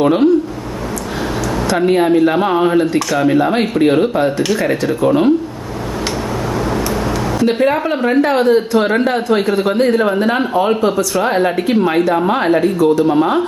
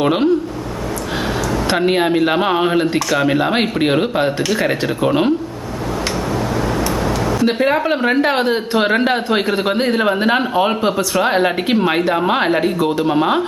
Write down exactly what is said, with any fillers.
போகணும். தண்ணியாமல் இல்லாமல் ஆகலம் திக்காமல் இல்லாமல் இப்படி ஒரு பதத்துக்கு கரைச்செடுக்கணும். இந்த பிலாப்பழம் ரெண்டாவது ரெண்டாவது துவைக்கிறதுக்கு வந்து இதில் வந்து நான் ஆல் பர்பஸ் ஃப்ளோர் இல்லாட்டிக்கு மைதாமா இல்லாட்டி கோதுமமா